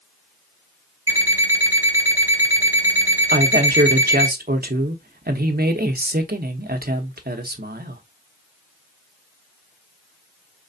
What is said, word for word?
I ventured a jest or two, and he made a sickening attempt at a smile.